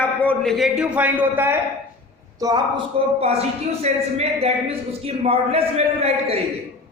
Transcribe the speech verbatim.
आपको negative find होता है तो आप उसको पॉजिटिव सेंस में, दैट मीन्स उसकी मॉडुलस वैल्यू राइट करेंगे।